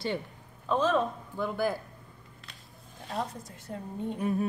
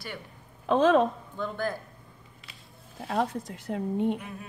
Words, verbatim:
too. A little. A little bit. The outfits are so neat. Mm-hmm.